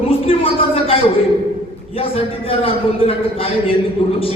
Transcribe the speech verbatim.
मुस्लिम मताचं काय होईल यासाठी त्या राम मंदिराकडे कायम यांनी दुर्लक्ष